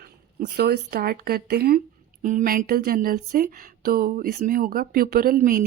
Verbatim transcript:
So start करते हैं mental general से। तो इसमें होगा प्यूपरल मेनिया।